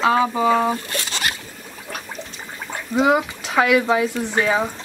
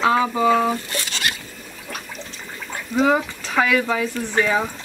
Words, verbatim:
aber wirkt teilweise sehr